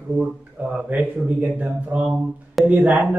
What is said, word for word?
fruit, uh, where should we get them from? We ran